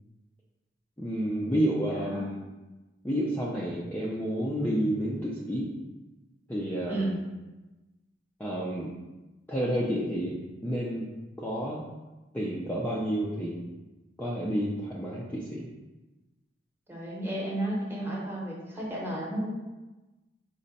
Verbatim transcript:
Ừm, ví dụ à, ví dụ sau này em muốn đi đến Thụy Sĩ thì à, Ừ. ờm, theo theo chị thì nên có tiền cỡ bao nhiêu thì có thể đi thoải mái Thụy Sĩ? Trời, em nghe em nói em hỏi câu việc khó trả lời lắm á.